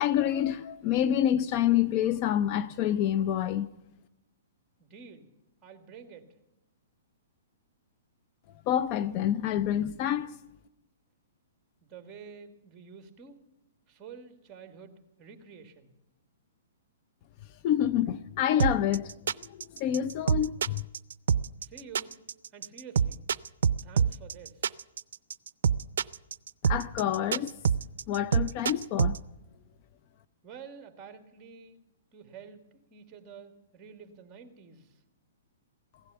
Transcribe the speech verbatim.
Agreed. Maybe next time we play some actual Game Boy. Deal, I'll bring it. Perfect then. I'll bring snacks. The way we used to, full childhood recreation. I love it. See you soon. See you, and seriously, thanks for this. Of course. What are friends for? Well, apparently, to help each other relive the nineties.